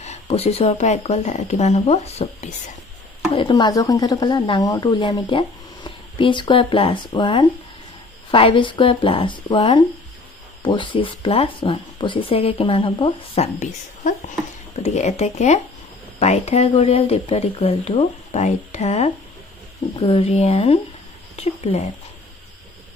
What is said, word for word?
পঁচিছৰ পৰা এক গ'ল কিমান হ'ব চৌব্বিছ এইটো মাজৰ সংখ্যাটো পালা ডাঙৰটো উলিয়াম এতিয়া p square plus one five square plus one পঁচিছ প্লাস one পঁচিছ একে কিমান হ'ব ছাব্বিছ হল গতিকে এতেকে পাইথাগোৰিয়াল ট্ৰিপলেট ইকুৱেল টু পাইথাগোৰিয়ান ট্ৰিপলেট